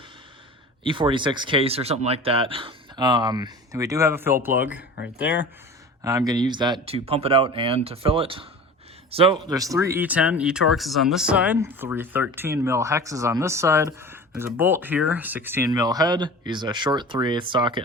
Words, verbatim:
E forty-six case or something like that. Um, we do have a fill plug right there. I'm going to use that to pump it out and to fill it. So there's three E ten E-Torxes on this side, three thirteen mil hexes on this side. There's a bolt here, sixteen mil head. Use a short three eighths socket